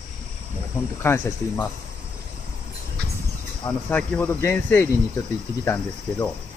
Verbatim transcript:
もう本当感謝しています。あの、先ほど原生林にちょっと行ってきたんですけど、